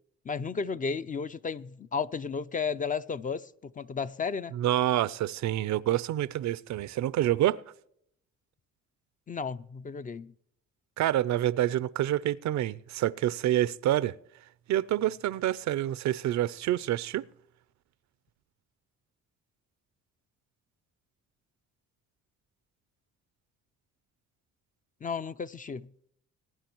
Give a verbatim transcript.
mas nunca joguei e hoje tá em alta de novo, que é The Last of Us, por conta da série, né? Nossa, sim, eu gosto muito desse também. Você nunca jogou? Não, nunca joguei. Cara, na verdade eu nunca joguei também. Só que eu sei a história e eu tô gostando da série. Eu não sei se você já assistiu. Você já assistiu? Não, nunca assisti.